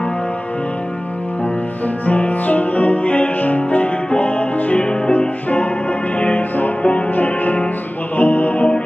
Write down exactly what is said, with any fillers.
Za co mówisz, dziwy chłopcie, że w szornie zakończysz z wodą?